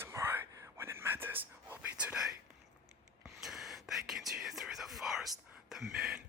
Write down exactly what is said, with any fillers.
Tomorrow, when it matters, will be today. They continue through the forest. The moon